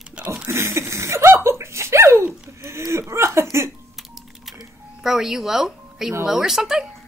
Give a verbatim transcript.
No. Oh, shoot! Run! Bro, are you low? Are you no. low or something?